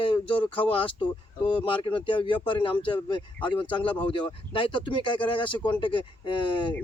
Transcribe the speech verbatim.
जर खवा असतो तो मार्केटमध्ये त्या व्यापाऱ्याने आमच्या आधी चांगला भाव द्यावा, नाही तर तुम्ही काय करा असे कॉन्टॅक्ट